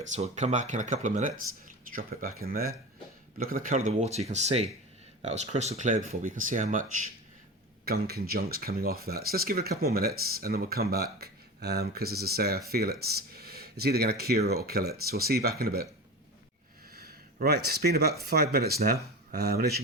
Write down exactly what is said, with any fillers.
So we'll come back in a couple of minutes. Let's drop it back in there. Look at the colour of the water. You can see that was crystal clear before, but you can see how much gunk and junk's coming off that. So let's give it a couple more minutes and then we'll come back, um, because as I say, I feel it's it's either going to cure it or kill it. So we'll see you back in a bit. Right, it's been about five minutes now, um, and as you